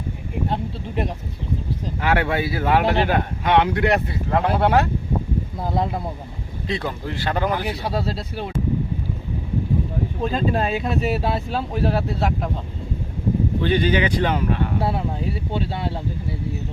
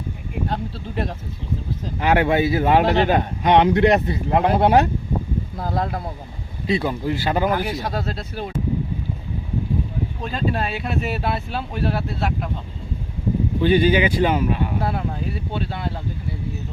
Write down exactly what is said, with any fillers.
আপনি তো দুটো গাছ ছিঁড়ছেন বুঝছেন? আরে ভাই এই যে লালটা যেটা, হ্যাঁ আমি দুটো গাছ ছিঁড়ছি। লালটা মজা না? না লালটা মজা না। কি কোন ওই সাদাটা মজা ছিল? সাদা যেটা ছিল ওইখানে না, এখানে যে দাঁড়াইছিলাম ওই জায়গাতে জাতটা ভালো। ওই যে যে জায়গায় ছিলাম আমরা? না না না, এই যে পরে দাঁড়াইলাম যেখানে